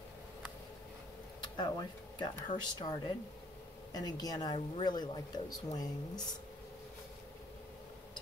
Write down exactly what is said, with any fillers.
Oh, I got her started. And again, I really like those wings.